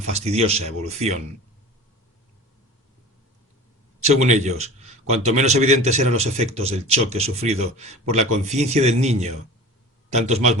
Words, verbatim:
fastidiosa evolución. Según ellos, cuanto menos evidentes eran los efectos del choque sufrido por la conciencia del niño, tantos más